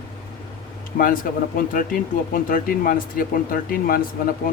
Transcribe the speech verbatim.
minus का one upon thirteen, two upon thirteen minus three upon thirteen minus one upon